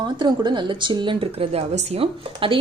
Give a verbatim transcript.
பாத்திரம் கூட நல்ல சில்லுன்னு இருக்கிறது அவசியம். அதே